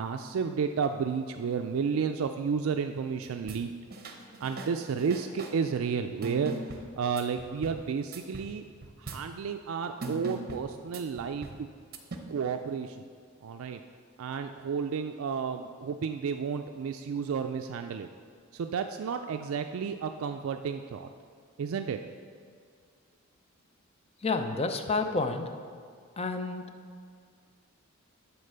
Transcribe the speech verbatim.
massive data breach where millions of user information leaked, and this risk is real, where uh, like we are basically handling our own personal life to cooperation, all right, and holding uh, hoping they won't misuse or mishandle it. So that's not exactly a comforting thought, isn't it? Yeah, that's fair point. And